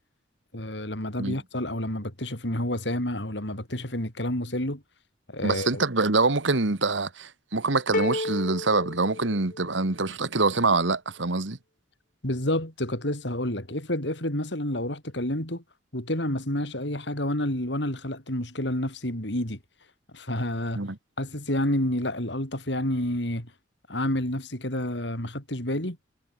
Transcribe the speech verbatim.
آه، لما ده مم. بيحصل او لما بكتشف ان هو سامع او لما بكتشف ان الكلام مسله. بس انت ب... لو ممكن انت ممكن ما تكلموش للسبب، لو ممكن تبقى انت مش متأكد هو سمع ولا لا، فاهم قصدي؟ بالظبط، كنت لسه هقول لك، افرض افرض مثلا لو رحت كلمته وطلع ما سمعش اي حاجه، وانا ال... وانا اللي خلقت المشكله لنفسي بايدي. مم. فحاسس يعني اني لا، الالطف يعني اعمل نفسي كده ما خدتش بالي،